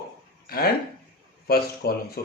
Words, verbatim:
and first column. So